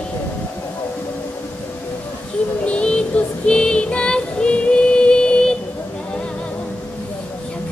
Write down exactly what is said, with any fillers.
君と好きな人